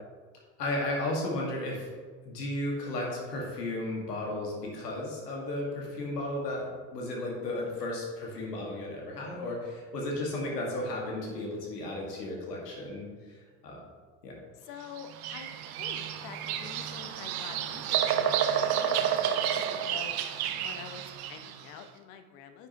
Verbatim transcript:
I I also wonder if do you collect perfume bottles because of the perfume bottle that was it, like, the first perfume bottle you had ever had, or was it just something that so happened to be able to be added to your collection? Uh, yeah. So I think that the reason I got into perfume was because when I was hanging out in my grandma's